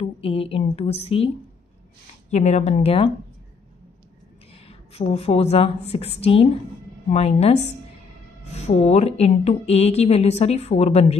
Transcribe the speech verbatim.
to A into सी, ये मेरा बन गया फोर फोर ज़ा सिक्सटीन माइनस फोर इंटू ए की वैल्यू सॉरी फोर बन रही